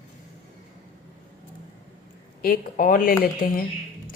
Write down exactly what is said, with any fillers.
एक और ले लेते हैं